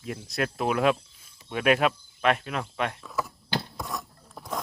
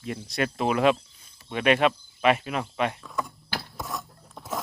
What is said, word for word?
เย็นเสร็จตัวแล้วครับเปิดได้ครับไปพี่น้องไป